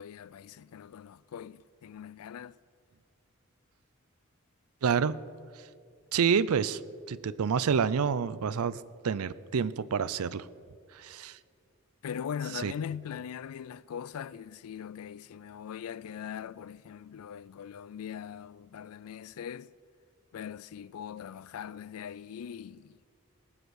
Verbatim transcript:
voy a países que no conozco y tengo unas ganas. Claro. Sí, pues si te tomas el año vas a tener tiempo para hacerlo. Pero bueno, también es Sí. planear bien las cosas y decir, ok, si me voy a quedar, por ejemplo, en Colombia un par de meses, ver si puedo trabajar desde ahí